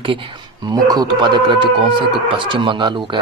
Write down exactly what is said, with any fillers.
के मुख्य उत्पादक राज्य कौन से? तो पश्चिम बंगाल हो गया,